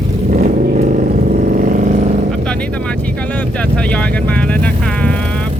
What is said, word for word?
ครับตอนนี้สมาชิกก็เริ่มจะทยอยกันมาแล้วนะครับ